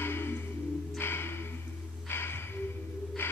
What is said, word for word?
(no speech)